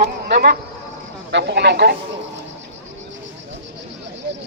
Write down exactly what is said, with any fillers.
Nama? Napong nongkong?